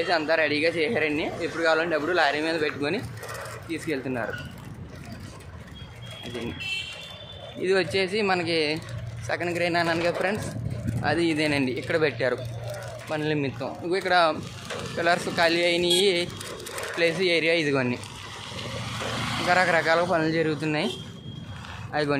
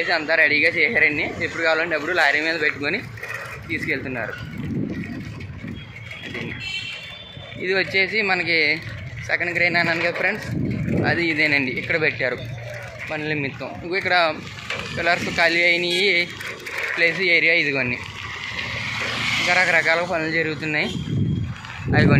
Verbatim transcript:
అంతా రెడీగా చేశారండి. ఎప్పుడు కావాలంటే అప్పుడు లారీ మీద పెట్టుకొని తీసుకెళ్తున్నారు. అది ఇది వచ్చేసి మనకి సెకండ్ క్రేన్ అన్నాను కదా ఫ్రెండ్స్, అది ఇదేనండి. ఇక్కడ పెట్టారు పని నిమిత్తం. ఇగో ఇక్కడ పిల్లర్స్ ఖాళీ అయినవి ప్లేస్ ఏరియా ఇదిగోండి. ఇంకా రకరకాల పనులు జరుగుతున్నాయి. అదిగోండి